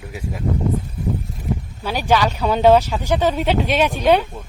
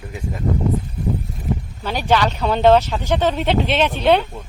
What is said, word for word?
ঢুকেছে দেখো, মানে জাল খামন দেওয়ার সাথে সাথে ওর ভিতরে ঢুকে গেছিল।